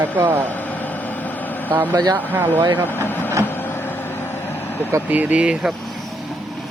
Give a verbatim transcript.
แล้วก็ตามระยะห้าร้อยครับปกติดีครับ